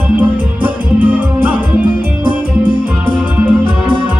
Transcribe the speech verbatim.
(no speech)